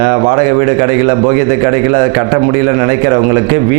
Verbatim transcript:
வாடகை வீடு கிடைக்கல, போகியத்துக்கு கிடைக்கல, கட்ட முடியலன்னு நினைக்கிறவங்களுக்கு